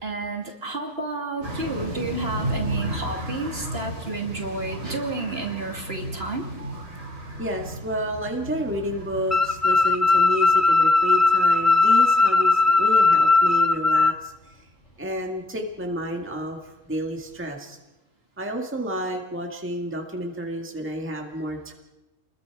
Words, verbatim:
And how about you? Do you have any hobbies that you enjoy doing in your free time? Yes, well, I enjoy reading books, listening to music in my free time. These hobbies really help me relax and take my mind off daily stress. I also like watching documentaries when I have more time.